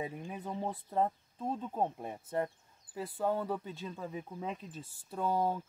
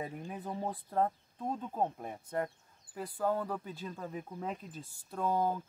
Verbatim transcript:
Nós vamos mostrar tudo completo, certo? O pessoal andou pedindo para ver como é que destronca,